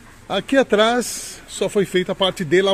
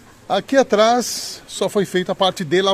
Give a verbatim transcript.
Aqui atrás só foi feita a parte de